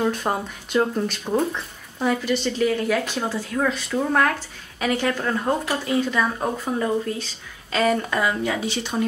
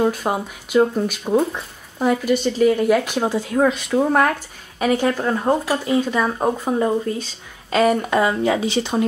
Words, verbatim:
soort van joggingsbroek. Dan heb je dus dit leren jekje wat het heel erg stoer maakt. En ik heb er een hoofdband in gedaan, ook van Lovies. En um, ja, die zit gewoon heel